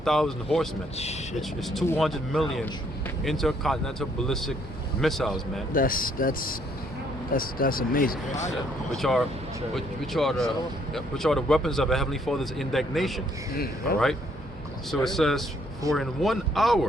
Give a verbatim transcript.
thousand horsemen. Shit. It's two hundred million intercontinental ballistic missiles, man. That's that's that's that's amazing. Yeah. Which are which, which are the which are the weapons of the Heavenly Father's indignation. Mm. All right. So it says, for in one hour